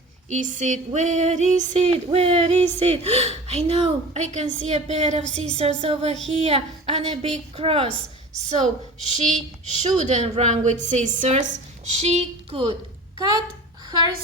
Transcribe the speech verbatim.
Is it? Where is it? Where is it? I know. I can see a pair of scissors over here and a big cross. So she shouldn't run with scissors. She could cut her